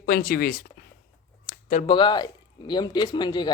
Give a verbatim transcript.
पंचवीस. तर बघा एम टी एस म्हणजे काय.